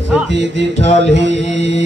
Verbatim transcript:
सिद्धी ठाली